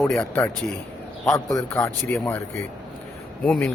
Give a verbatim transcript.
அத்தாட்சி பார்ப்பதற்கு ஆச்சரியமாக இருக்குது. மூமின்